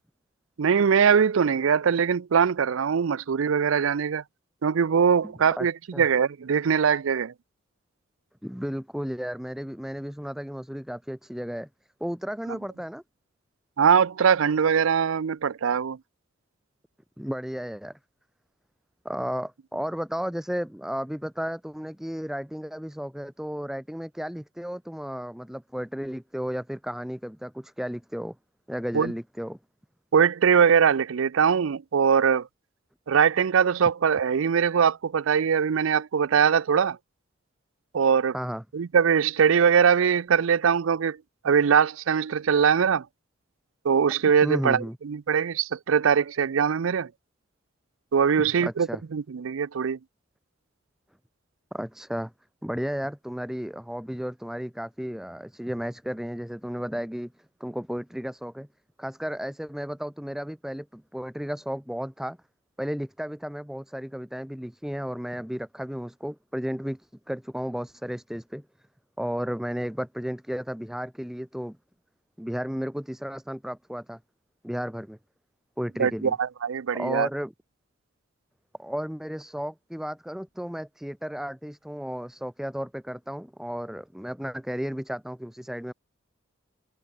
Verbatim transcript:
नहीं, मैं अभी तो नहीं गया था, लेकिन प्लान कर रहा हूँ मसूरी वगैरह जाने का, क्योंकि वो काफी अच्छी अच्छा। जगह है, देखने लायक जगह है। बिल्कुल यार, मैंने भी मैंने भी सुना था कि मसूरी काफी अच्छी जगह है। वो उत्तराखंड में पड़ता है ना? हाँ, उत्तराखंड वगैरह में पड़ता है वो। बढ़िया है यार। अ, और बताओ, जैसे अभी बताया तुमने कि राइटिंग का भी शौक है, तो राइटिंग में क्या लिखते हो तुम? अ, मतलब पोएट्री लिखते हो या फिर कहानी कविता कुछ क्या लिखते हो, या गजल लिखते हो? पोइट्री वगैरह लिख लेता हूँ। और राइटिंग का तो शौक पर है ही मेरे को, आपको पता ही है, अभी मैंने आपको बताया था थोड़ा। और हाँ हाँ। कभी कभी स्टडी वगैरह भी कर लेता हूँ, क्योंकि अभी लास्ट सेमेस्टर चल रहा है मेरा, तो उसकी वजह से हम्म हम्म पढ़ाई हम्म। करनी पड़ेगी। सत्रह तारीख से एग्जाम है मेरे, तो अभी उसी की अच्छा प्रिपरेशन चल रही है थोड़ी। अच्छा। बढ़िया यार, तुम्हारी हॉबीज और तुम्हारी काफी अ, चीजें मैच कर रही हैं। जैसे तुमने बताया कि तुमको पोइट्री का शौक है, खासकर ऐसे मैं बताऊँ तो मेरा भी पहले पोइट्री का शौक बहुत था। पहले लिखता भी था, मैं बहुत सारी कविताएं भी लिखी हैं, और मैं अभी रखा भी हूँ उसको, प्रेजेंट भी कर चुका हूँ बहुत सारे स्टेज पे। और मैंने एक बार प्रेजेंट किया था बिहार के लिए, तो बिहार में मेरे को तीसरा स्थान प्राप्त हुआ था, बिहार भर में, पोइट्री के बढ़िया लिए। है भाई, बढ़िया है। और और मेरे शौक की बात करूँ तो मैं थिएटर आर्टिस्ट हूँ और शौकिया तौर पे करता हूँ, और मैं अपना करियर भी चाहता हूँ कि उसी साइड में